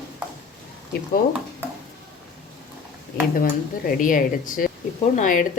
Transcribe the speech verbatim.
இப்போது இது வந்து ரெடி ஆகிடுச்சு. இப்போது நான் எடுத்த